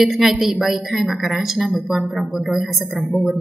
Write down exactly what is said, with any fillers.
ថ្ងៃទី 3 ខែមករាឆ្នាំ một nghìn chín trăm hai mươi chín